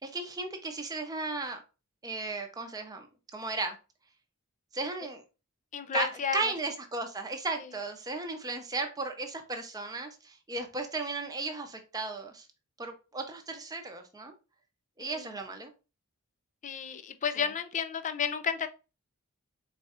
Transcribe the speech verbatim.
Es que hay gente que sí se deja, eh, ¿cómo se deja? ¿Cómo era? Se Eh, dejan ca influenciar, no caen en sé. esas cosas, Sí. exacto, se dejan influenciar por esas personas y después terminan ellos afectados por otros terceros, ¿no? Y eso es Sí. lo malo. Sí, y pues yo Sí. no entiendo también, nunca ente